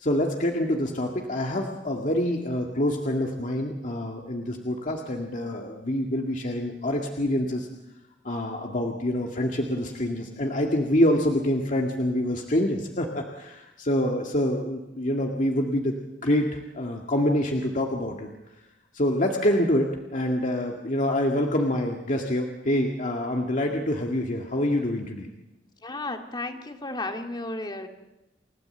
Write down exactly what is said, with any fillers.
So let's get into this topic. I have a very uh, close friend of mine uh, in this podcast, and uh, we will be sharing our experiences uh, about you know friendship with the strangers. And I think we also became friends when we were strangers. so so you know we would be the great uh, combination to talk about it. So let's get into it. And uh, you know I welcome my guest here. Hey, uh, I'm delighted to have you here. How are you doing today? Yeah, thank you for having me over here.